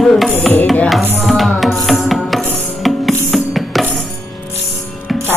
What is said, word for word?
Rama